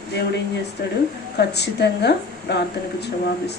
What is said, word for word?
దేవుడు ఏం చేస్తాడు? ఖచ్చితంగా ప్రార్థనకు జవాబిస్తాడు.